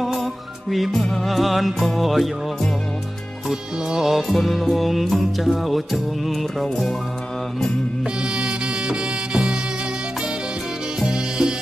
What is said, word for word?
วิมานปอยอขุดล่อคนหลงเจ้าจงระวัง